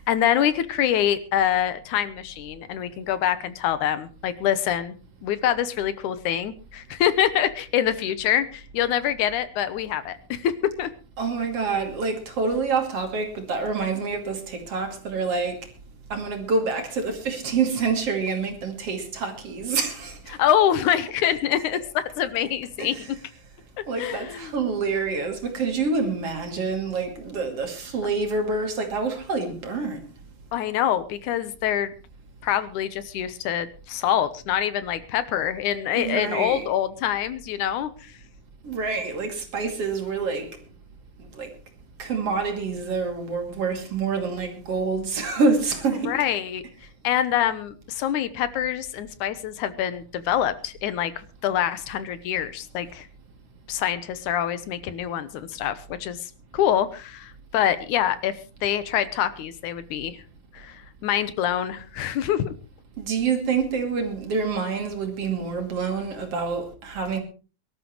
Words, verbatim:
And then we could create a time machine and we can go back and tell them, like, listen, we've got this really cool thing in the future. You'll never get it, but we have it. Oh my God, like totally off topic, but that reminds me of those TikToks that are like, I'm gonna go back to the fifteenth century and make them taste Takis. Oh my goodness, that's amazing. Like, that's hilarious. But could you imagine, like, the, the flavor burst? Like, that would probably burn. I know, because they're probably just used to salt, not even, like, pepper in right. in old, old times, you know? Right. Like, spices were, like, like commodities that were worth more than, like, gold. So it's like... Right. And um, so many peppers and spices have been developed in, like, the last hundred years. Like... scientists are always making new ones and stuff, which is cool. But yeah, if they tried Takis, they would be mind blown. Do you think they would, their minds would be more blown about having